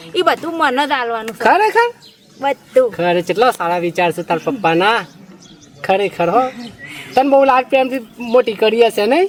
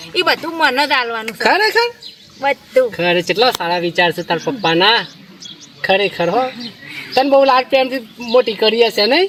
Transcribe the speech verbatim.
એ બધું મને જ આલવાનું છે ખરેખર બધું ખરે કેટલો સારા વિચાર છે તાર પપ્પાના ખરેખર હો તને બહુ લાડ પ્રેમથી મોટી કરી હશે નહીં